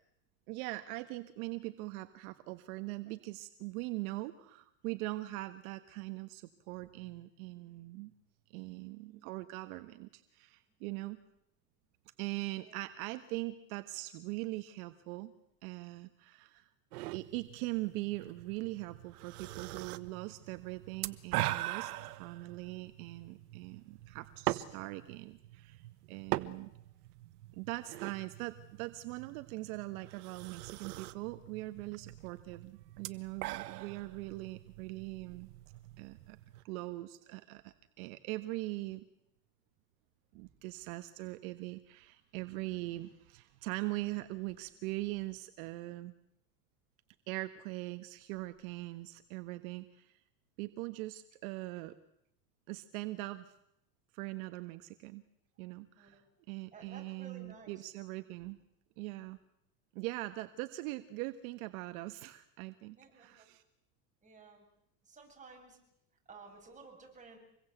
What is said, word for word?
Yeah, I think many people have have offered them because we know we don't have that kind of support in in in our government, you know. And I, I think that's really helpful. Uh, it, it can be really helpful for people who lost everything and lost family and and have to start again. And that's nice. That that's one of the things that I like about Mexican people. We are really supportive. You know, we are really really um, uh, uh, close. Uh, uh, e- every disaster, every every time we we experience uh, earthquakes, hurricanes, everything, people just uh, stand up for another Mexican. You know, and, That, that's really and gives nice. everything. Yeah, yeah. That that's a good good thing about us. I think. Yeah. Sometimes um, it's a little different